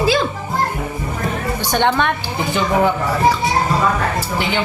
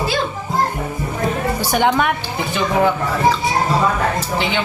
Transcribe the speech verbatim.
Salamat. Thank you.